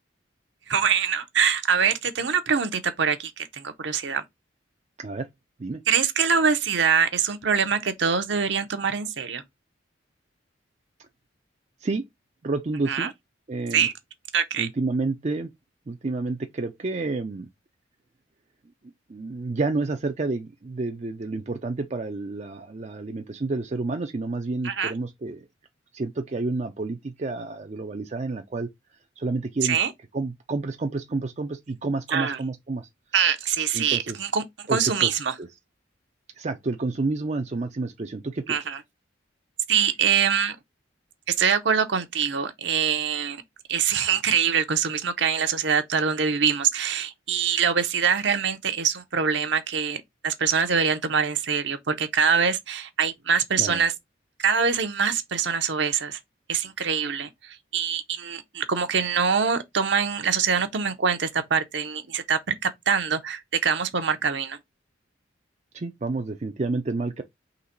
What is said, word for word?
Bueno, a ver, te tengo una preguntita por aquí que tengo curiosidad. A ver, dime. ¿Crees que la obesidad es un problema que todos deberían tomar en serio? Sí, rotundo Ujú, sí. Eh, sí, okey. últimamente últimamente creo que, mm, ya no es acerca de de de de lo importante para la la alimentación del ser humano, sino más bien Ujú, queremos que siento que hay una política globalizada en la cual solamente quieren sí. que com compres, compres, compres, compres y comas, comas, Mm, comas, comas. mm, sí, sí, un Entonces, con un ese pues consumismo. es exacto, el consumismo en su máxima expresión, ¿tú qué piensas? Ujú. Sí, em, estoy de acuerdo contigo. Eh, es increíble el consumismo que hay en la sociedad actual donde vivimos. Y la obesidad realmente es un problema que las personas deberían tomar en serio, porque cada vez hay más Claro, personas, cada vez hay más personas obesas. Es increíble. Y, y n- como que no toman, la sociedad no toma en cuenta esta parte, ni, ni se está percatando de que vamos por mal camino. sí, vamos definitivamente en mal camino.